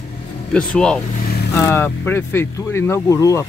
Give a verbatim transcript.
Pessoal, a prefeitura inaugurou a